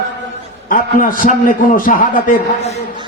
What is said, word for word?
আপনার সামনে কোনো শাহাদাতের